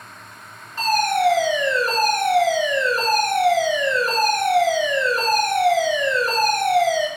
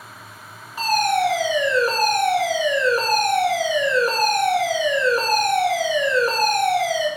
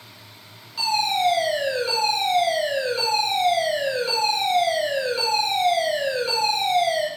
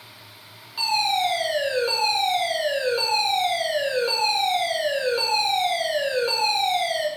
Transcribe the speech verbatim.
(no speech)